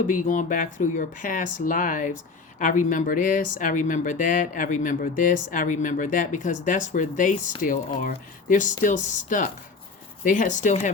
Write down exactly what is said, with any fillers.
be going back through your past lives. I remember this, I remember that, I remember this, I remember that, because that's where they still are. They're still stuck. They have, still have